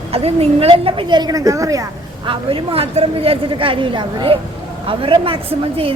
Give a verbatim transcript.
അത് നിങ്ങളെല്ലാം വിചാരിക്കണം. കാരണം അറിയാം, അവര് മാത്രം വിചാരിച്ചിട്ട് കാര്യമില്ല. അവര് അവരുടെ മാക്സിമം ചെയ്ത്